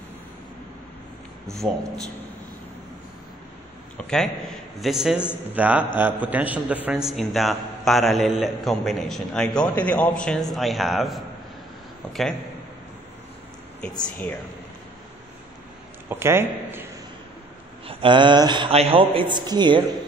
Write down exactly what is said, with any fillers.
volt. Okay, this is the uh, potential difference in the parallel combination. I go to the options I have. Okay, it's here. Okay, uh, I hope it's clear.